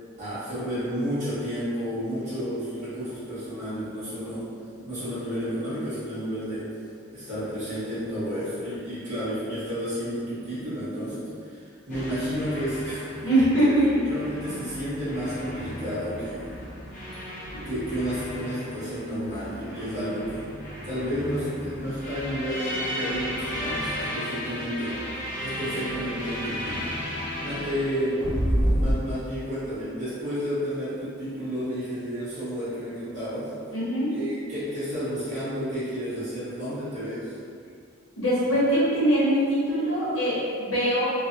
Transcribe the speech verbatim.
a absorber mucho tiempo, muchos recursos personales, no solo, no solo a nivel económico, sino a nivel de estar presente en todo eso. Y, y claro, y estás haciendo tu título, entonces me imagino que es, definitivamente se siente más complicado que, que, que una, una situación normal, y es algo que tal vez no, no está en un lugar más, más bien cuéntame, después de obtener tu título de ingeniería en software que me contabas, uh-huh. ¿qué, qué, ¿qué estás buscando? ¿Qué quieres hacer? ¿Dónde te ves? Después de obtener mi título, eh, veo